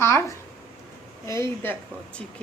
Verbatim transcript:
আর এই দেখো চিকেন